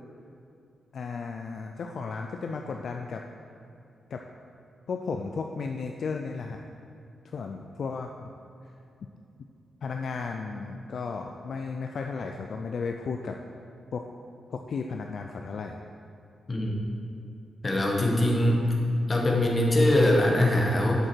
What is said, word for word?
เจ้าของร้านก็จะมากดดันกับกับพวกผมพวกเมเนเจอร์นี่แหละฮะส่วนพวกพนักงานก็ไม่ไม่ค่อยเท่าไหร่เขาก็ไม่ได้ไปพูดกับพวกพวกพี่พนักงานเขาเท่าไหร่อืมแต่เราจริงๆเราเป็นเมเนเจอร์ร้านอาหาร